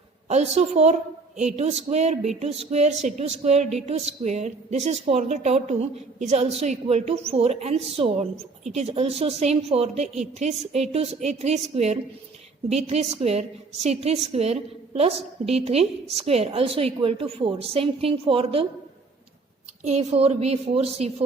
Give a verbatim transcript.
Also for a two square, b two square, c two square, d two square, this is for the tau two is also equal to four and so on. It is also same for the a three, a two, a three square, b three square, c three square plus d three square also equal to four. Same thing for the a four, b four, c four.